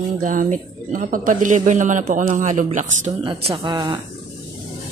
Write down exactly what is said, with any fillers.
gamit. Nakapagpa-deliver naman na po ako ng hollow blocks doon at saka